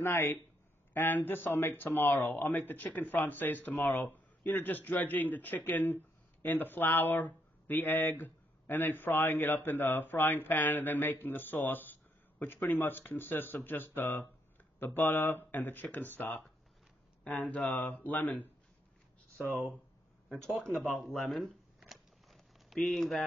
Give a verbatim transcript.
night, and this I'll make tomorrow. I'll make the chicken française tomorrow. You know, just dredging the chicken in the flour, the egg, and then frying it up in the frying pan, and then making the sauce, which pretty much consists of just the, the butter and the chicken stock and uh, lemon. So, and talking about lemon, being that